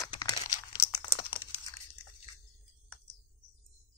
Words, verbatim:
(no speech)